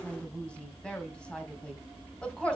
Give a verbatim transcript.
kind of woozy, very decidedly. Of course,